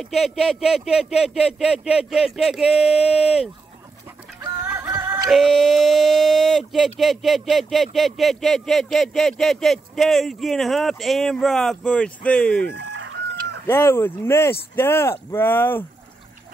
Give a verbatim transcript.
Dig, dig, dig, dig, dig, dig, dig, dig, dig, digging. Dig, dig, dig, dig, dig, dig, dig, dig, dig, dig, dig, dig, dig. Dude's getting humped and brought for his food. That was messed up, bro.